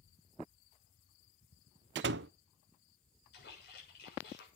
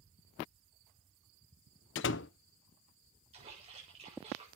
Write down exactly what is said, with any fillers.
(no speech)